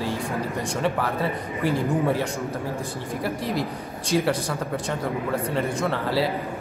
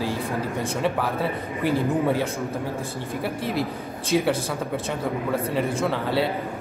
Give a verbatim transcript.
dei fondi pensione partner, quindi numeri assolutamente significativi. Circa il sessanta per cento della popolazione regionale